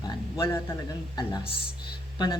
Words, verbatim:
Wala talagang alas. Panan